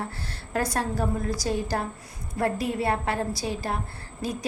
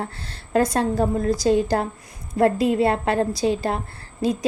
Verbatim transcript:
ప్రసంగములు చేయుట, వడ్డీ వ్యాపారం చేయుట, నిత్య